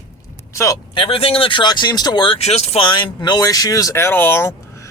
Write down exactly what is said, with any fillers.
So, everything in the truck seems to work just fine. No issues at all.